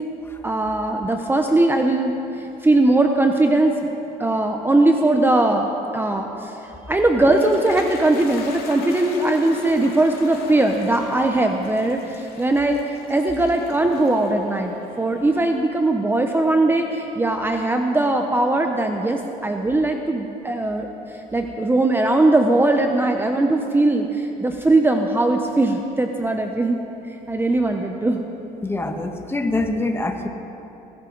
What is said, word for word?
uh, the firstly I will feel more confidence uh, only for the uh, I know girls also have the confidence, but the confidence I will say refers to the fear that I have, where when I as a girl I can't go out at night. For if I become a boy for one day, yeah, I have the power, then yes, I will like to uh, like roam around the world at night. I want to feel the freedom, how it's feel. That's what I feel. I really wanted to. Yeah, that's great. That's great actually.